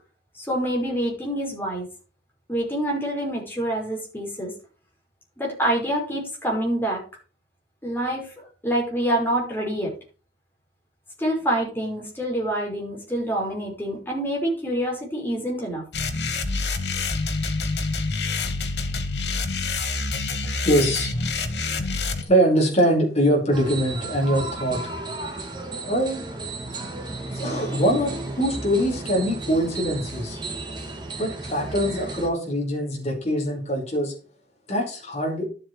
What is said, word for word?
So maybe waiting is wise. Waiting until we mature as a species. That idea keeps coming back. Life like we are not ready yet. Still fighting, still dividing, still dominating, and maybe curiosity isn't enough. Yes, I understand your predicament and your thought. I, one or two stories can be coincidences, but patterns across regions, decades, and cultures, that's hard